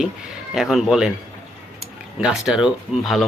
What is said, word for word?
এখন বলেন গাছটারও ভালো